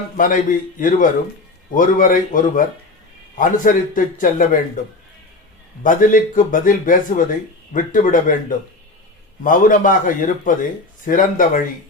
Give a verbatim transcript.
மனைவி இருவரும் ஒருவரை ஒருவர் அனுசரித்து செல்ல வேண்டும். பதிலுக்கு பதில் பேசுவதை விட்டுவிட வேண்டும். மௌனமாக இருப்பதே சிறந்த வழி.